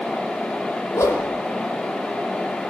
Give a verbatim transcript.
(no speech)